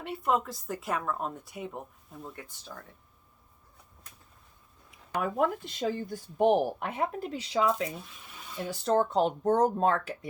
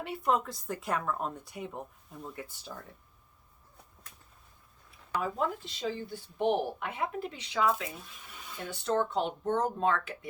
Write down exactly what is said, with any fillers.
Let me focus the camera on the table and we'll get started. Now, I wanted to show you this bowl. I happened to be shopping in a store called World Market the